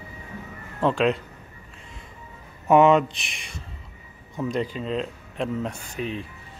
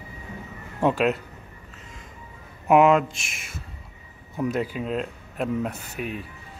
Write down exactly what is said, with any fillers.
okay, आज हम देखेंगे एम एस सी